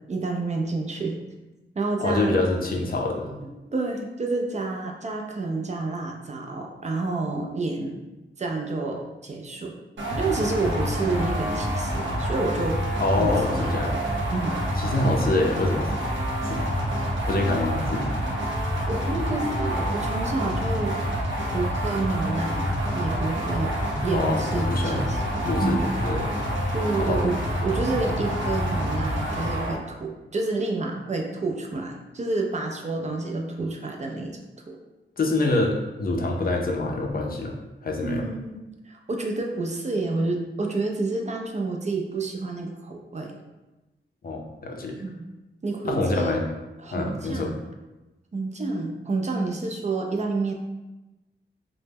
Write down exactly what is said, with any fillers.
意大利面进去，然后哦，就比加较是清炒的。对，就是加加可能加辣椒，然后盐，这样就结束。因为其实我不吃那个起司，所以我就不哦，是这样，加。嗯，其实好吃诶，为什么？是不健康吗？是我那个是我从小就不喝牛奶，也不喝，也不吃 哦，像 cheese。乳制品嗯，的。对对对，我我就是一喝牛奶就是会吐，就是立马会吐出来，就是把所有东西都吐出来的那种吐。这是那个乳糖不耐症吗？有关系吗？还是没有？嗯，我觉得不是耶，我觉我觉得只是单纯我自己不喜欢那个口味。哦，了解。嗯，你那会红酱呢？吃红嗯，你说酱？红酱，红酱，你是说意大利面？